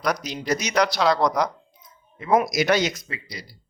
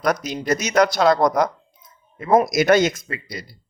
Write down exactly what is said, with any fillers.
অর্থাৎ তিনটেতেই তার ছাড়া কথা এবং এটাই এক্সপেক্টেড।